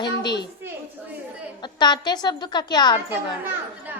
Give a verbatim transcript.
हिंदी। और ताते शब्द का क्या अर्थ होगा?